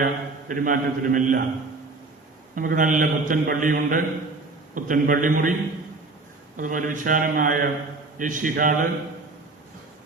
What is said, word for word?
പെരുമാറ്റത്തിലുമെല്ലാം നമുക്ക് നല്ല പുത്തൻ പള്ളിയുണ്ട്, പുത്തൻ പള്ളിമുറി, അതുപോലെ വിശാലമായ ഏഷ്യഹാള്,